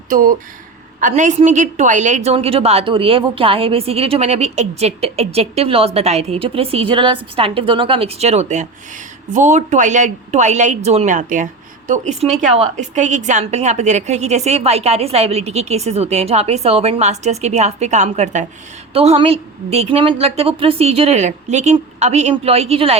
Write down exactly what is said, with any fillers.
तो अब ना इसमें कि ट्वाइलाइट जोन की जो बात हो रही है वो क्या है, बेसिकली जो मैंने अभी एग्जेक्टिव एग्जेक्टिव लॉज बताए थे, जो प्रोसीजरल और सब्सटैंटिव दोनों का मिक्सचर होते हैं, वो ट्वाइलाइट ट्वाइलाइट जोन में आते हैं। तो इसमें क्या हुआ, इसका एक एग्जांपल यहाँ पे दे रखा है कि जैसे वाइकारियस लाइबिलिटी के केसेस होते हैं जहाँ पे सर्वेंट मास्टर्स के बिहाफ पे काम करता है, तो हमें देखने में लगता है वो प्रोसीजरल है, लेकिन अभी एम्प्लॉय की जो